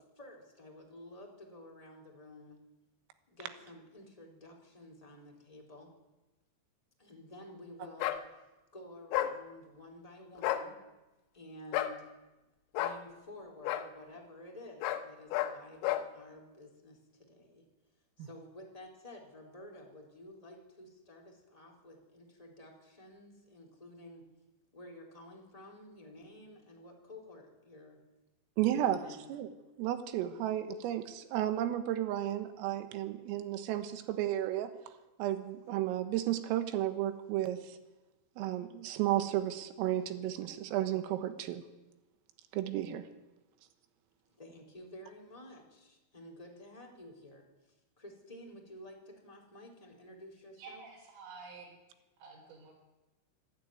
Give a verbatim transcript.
First, I would love to go around the room, get some introductions on the table, and then we will go around one by one and bring forward whatever it is that is driving our business today. So with that said, Roberta, would you like to start us off with introductions, including where you're calling from, your name, and what cohort you're Yeah, sure. Love to. Hi, thanks. Um, I'm Roberta Ryan. I am in the San Francisco Bay Area. I've, I'm a business coach and I work with um, small service-oriented businesses. I was in cohort two. Good to be here. Thank you very much, and good to have you here. Christine, would you like to come off mic and introduce yourself? Yes, hi. Uh, good morning.